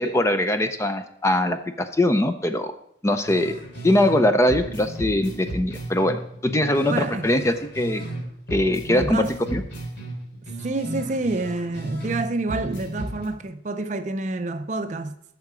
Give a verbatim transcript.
por agregar eso a, a la aplicación, ¿no? Pero no sé, tiene algo la radio que lo hace entretenida. Pero bueno, ¿tú tienes alguna bueno. otra preferencia así que, que quieras compartir conmigo? Sí, sí, sí. Eh, te iba a decir igual, de todas formas, que Spotify tiene los podcasts.